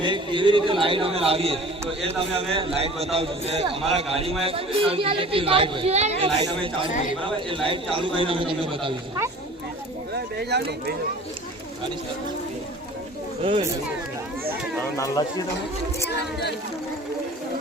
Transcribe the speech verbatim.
કેવી રીતે લાઈટ અમે લાવીએ તો એ તમે અમે લાઈટ બતાવશું કે અમારા ગાડીમાં એક સ્પેશિયલ ડિટેક્ટિવ લાઈટ હોય એ લાઈટ અમે ચાલુ કરીએ બરાબર એ લાઈટ ચાલુ કરીને અમે તમને બતાવીશું ગાડી નામ લાગશે તમે